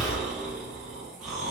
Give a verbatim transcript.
(no speech)